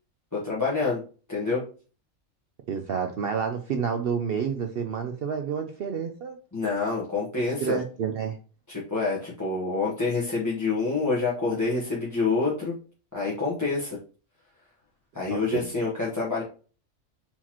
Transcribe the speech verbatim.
Tô trabalhando, entendeu? Exato. Mas lá no final do mês, da semana, você vai ver uma diferença Não, compensa. grande, né? Tipo, é, tipo, ontem recebi de um, hoje acordei e recebi de outro, aí compensa. Aí hoje, Ok. assim, eu quero trabalhar.